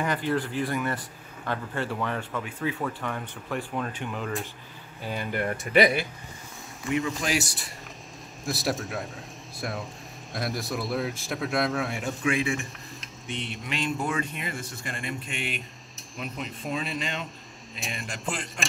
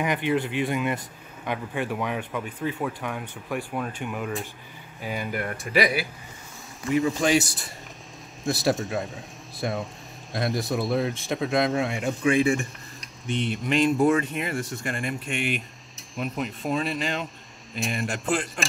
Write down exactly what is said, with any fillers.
a half years of using this. I've repaired the wires probably three, four times, replaced one or two motors, and uh, today we replaced the stepper driver. So I had this little Lurch stepper driver. I had upgraded the main board here. This has got an M K one point four in it now, and I put a